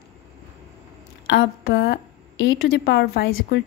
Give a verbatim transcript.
अब a to the power y is equal